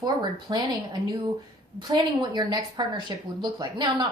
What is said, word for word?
forward planning a new, planning what your next partnership would look like. Now, not